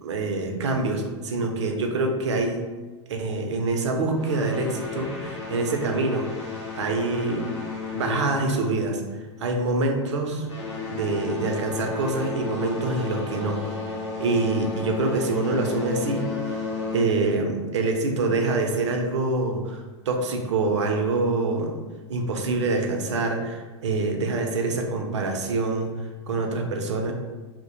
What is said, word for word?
eh, cambios, sino que yo creo que hay eh, en esa búsqueda del éxito, en ese camino, hay bajadas y subidas, hay momentos de, de alcanzar cosas y momentos en los que no. Y, y yo creo que si uno lo asume así, eh, el éxito deja de ser algo tóxico, algo imposible de alcanzar, eh, deja de ser esa comparación con otras personas